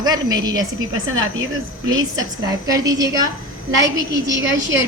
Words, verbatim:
अगर मेरी रेसिपी पसंद आती है तो प्लीज़ सब्सक्राइब कर दीजिएगा, लाइक भी कीजिएगा, शेयर